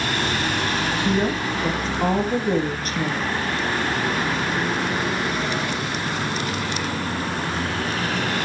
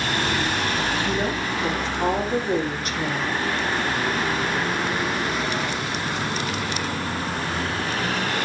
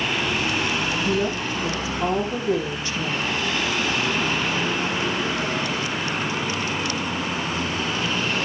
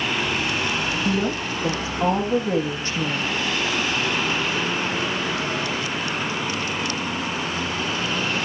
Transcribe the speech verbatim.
Look at all the rage now.